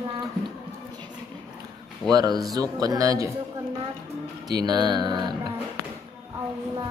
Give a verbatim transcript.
warzuqna tina